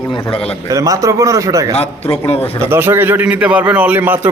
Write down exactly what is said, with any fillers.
পনেরোশো টাকা লাগবে। মাত্র পনেরোশো টাকা, মাত্র পনেরোশো টাকা। দর্শক এই জোটি নিতে পারবেন অনলি মাত্র